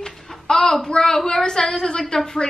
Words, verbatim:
Oh, bro, whoever said this is like the prettiest